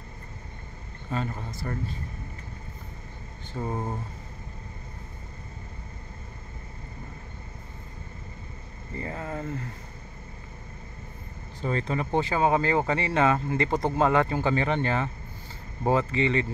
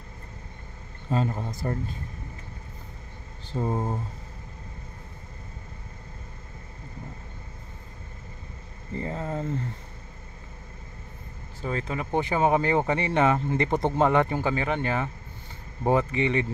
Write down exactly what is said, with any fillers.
Ah, naka-hazard. So yan. So ito na po siya mga kamigo. Kanina hindi po tugma lahat yung camera niya, bawat gilid